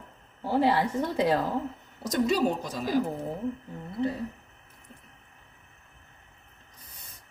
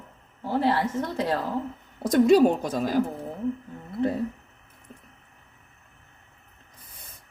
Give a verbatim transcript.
어, 네, 안 씻어도 돼요. 어차피 우리가 먹을 거잖아요. 뭐. 음. 그래.